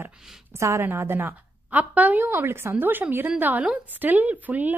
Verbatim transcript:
சாரநாதனா. அப்பயும் அவளுக்கு சந்தோஷம் இருந்தாலும் ஸ்டில் ஃபுல்லா